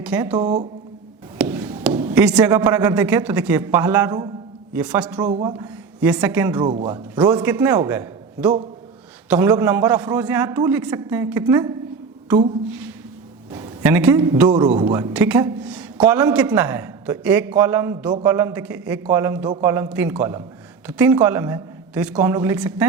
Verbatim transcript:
देखें तो इस जगह पर अगर देखें तो देखिए पहला रो, ये फर्स्ट रो हुआ, ये सेकेंड रो हुआ। रोज कितने हो गए? दो। तो हम लोग नंबर ऑफ रोज यहाँ टू लिख सकते हैं। कितने? टू, यानी कि दो रो हुआ। ठीक है। कॉलम कितना है? तो एक कॉलम, दो कॉलम, देखिए एक कॉलम, दो कॉलम, तीन कॉलम, तो तीन कॉलम है, तो इसको हम लोग लिख सकते हैं